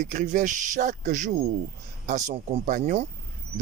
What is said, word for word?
écrivait chaque jour à son compagnon